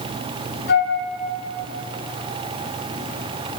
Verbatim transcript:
(no speech)